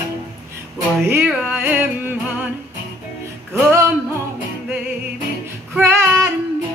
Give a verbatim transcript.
Well, here I am, honey. Come on, baby, cry to me.